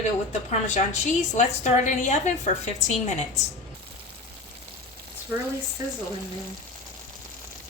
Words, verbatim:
With the Parmesan cheese, let's throw it in the oven for fifteen minutes. It's really sizzling now.